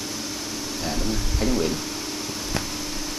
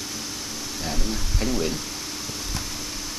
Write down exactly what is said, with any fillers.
À đúng rồi, Khánh Nguyễn.